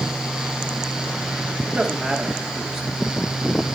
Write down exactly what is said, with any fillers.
It doesn't matter.